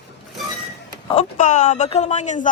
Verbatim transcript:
Hoppa, bakalım hanginiz